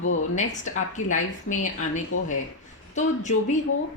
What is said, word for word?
वो नेक्स्ट आपकी लाइफ में आने को है। तो जो भी हो